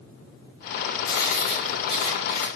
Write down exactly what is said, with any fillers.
(no speech)